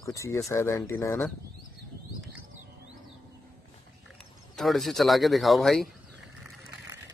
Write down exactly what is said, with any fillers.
कुछ ये शायद एंटीना है ना, थोड़ी सी चला के दिखाओ भाई।